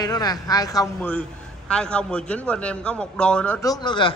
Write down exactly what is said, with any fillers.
nữa nè, hai không một chín bên em có một đôi nữa trước nữa kìa.